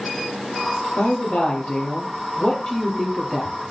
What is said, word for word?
Oh, goodbye, Dale. What do you think of that?